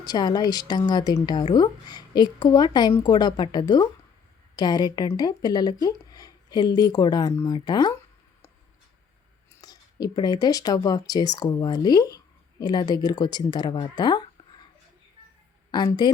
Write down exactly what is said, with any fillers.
చాలా ఇష్టంగా తింటారు. ఎక్కువ టైం కూడా పట్టదు. క్యారెట్ అంటే పిల్లలకి హెల్దీ కూడా అన్నమాట. ఇప్పుడైతే స్టవ్ ఆఫ్ చేసుకోవాలి ఇలా దగ్గరికి వచ్చిన తర్వాత. అంతే.